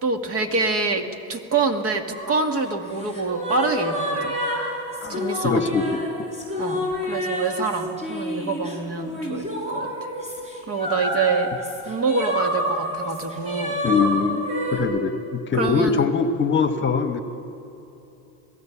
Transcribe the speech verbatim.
또 되게 두꺼운데 두꺼운 줄도 모르고 빠르게 읽거든. 그렇지. 재밌어가지고. 어, 그래서 외사랑 한번 읽어보면 좋을 것 같아. 그리고 나 이제 밥 먹으러 가야 될 것 같아가지고. 음, 그래, 그래. 오케이. 오늘 그러면 정보 고마웠어.